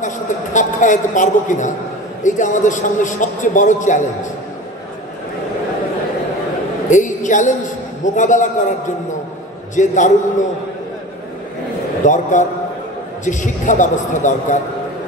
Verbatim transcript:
তার সাথে খাপ খাওয়াতে পারবো কিনা, এইটা আমাদের সামনে সবচেয়ে বড় চ্যালেঞ্জ। এই চ্যালেঞ্জ মোকাবেলা করার জন্য যে তারুণ্য দরকার, যে শিক্ষা ব্যবস্থা দরকার,